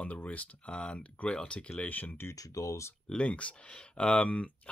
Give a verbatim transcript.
on the wrist and great articulation due to those links. Um,